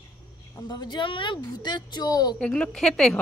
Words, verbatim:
আমি ভাবছি মানে ভূতের চোখ, এগুলো খেতে হয়।